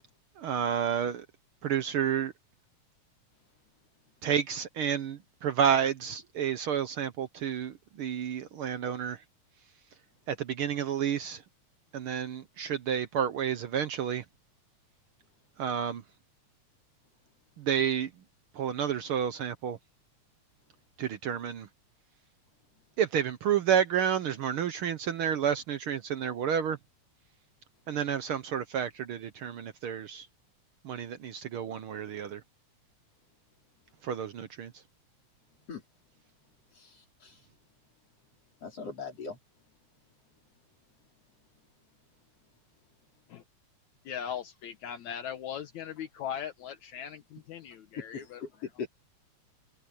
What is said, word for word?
uh, producer takes and provides a soil sample to the landowner at the beginning of the lease, and then should they part ways eventually, um, they pull another soil sample to determine if they've improved that ground, there's more nutrients in there, less nutrients in there, whatever, and then have some sort of factor to determine if there's money that needs to go one way or the other for those nutrients. Hmm. That's not a bad deal. Yeah, I'll speak on that. I was going to be quiet and let Shannon continue, Gary, but you know.